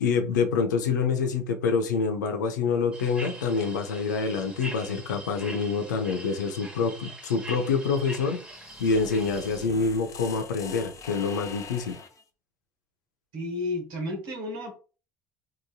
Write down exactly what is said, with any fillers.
y de, de pronto sí lo necesite, pero sin embargo así no lo tenga, también va a salir adelante y va a ser capaz él mismo también de ser su propio, su propio profesor y de enseñarse a sí mismo cómo aprender, que es lo más difícil. Sí, realmente uno